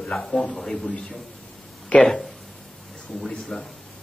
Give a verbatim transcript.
la contre-révolution. Quelle? Est-ce que vous voulez cela?